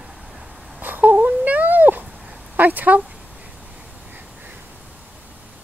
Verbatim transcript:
Oh no! I told